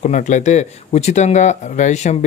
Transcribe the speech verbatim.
కున్నట్లయితే ఉచితంగా రేషన్